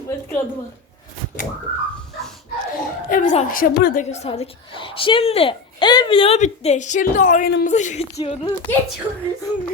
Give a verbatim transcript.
Evet kanadıma. Evet arkadaşlar burada gösterdik. Şimdi evet video bitti. Şimdi oyunumuza geçiyoruz. Geçiyoruz.